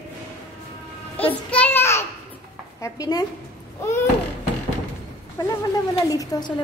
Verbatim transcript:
Happy na? Mm. Wala, wala, wala. Listo. So,